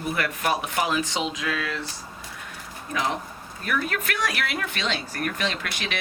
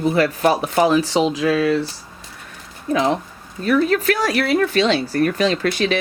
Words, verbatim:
who have fought the fallen soldiers. You know, you're you're feeling you're in your feelings and you're feeling appreciative.